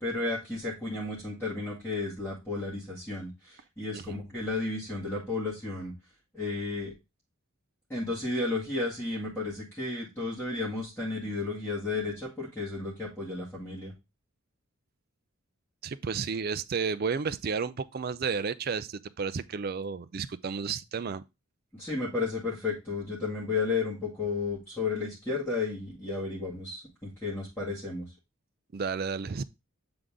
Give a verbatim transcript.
pero aquí se acuña mucho un término que es la polarización, y es como que la división de la población eh, en dos ideologías, y me parece que todos deberíamos tener ideologías de derecha porque eso es lo que apoya a la familia. Sí, pues sí, este, voy a investigar un poco más de derecha, este, ¿te parece que luego discutamos de este tema? Sí, me parece perfecto. Yo también voy a leer un poco sobre la izquierda y, y averiguamos en qué nos parecemos. Dale, dale.